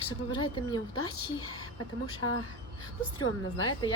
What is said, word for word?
Що побажайте мені удачі, тому що, ну, стрьомно, знаєте,